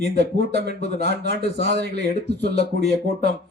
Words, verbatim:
இந்த கூட்டம் என்பது நான்காண்டு சாதனைகளை எடுத்து சொல்லக்கூடிய கூட்டம்.